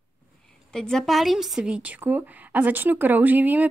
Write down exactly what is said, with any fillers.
Teď zapálím svíčku a začnu krouživými